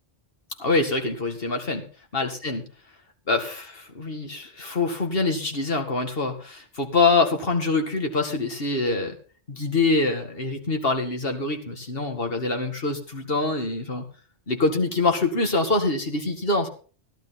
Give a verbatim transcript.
Ah oui, c'est vrai qu'il y a une curiosité malfaine malsaine. Bah pff, oui, faut faut bien les utiliser encore une fois. Faut pas faut prendre du recul et pas se laisser, heu, guider, heu et rythmer par les les algorithmes. Sinon, on va regarder la même chose tout le temps et enfin, les contenus qui marchent le plus en soi, c'est c'est des filles qui dansent.